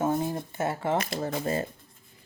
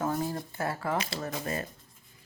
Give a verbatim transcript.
So I need to back off a little bit.